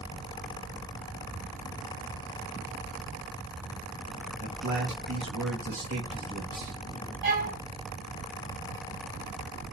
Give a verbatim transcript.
At last these words escaped his lips.